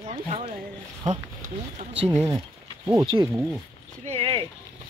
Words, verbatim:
黄桃来了。啊？今年呢？哦，这牛。这边。